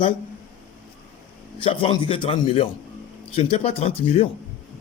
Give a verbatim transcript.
Chaque fois on dit que trente millions. Ce n'était pas trente millions.